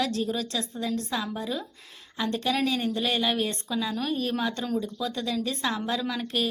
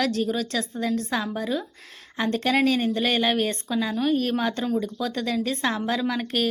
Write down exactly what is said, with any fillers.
జిగురు వచ్చేస్తుందండి సాంబారు. అందుకనే నేను ఇందులో ఇలా వేసుకున్నాను. ఈ మాత్రం ఉడికిపోతుందండి సాంబారు మనకి